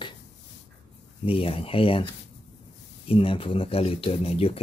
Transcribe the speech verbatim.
néhány helyen, innen fognak előtörni a gyökerek.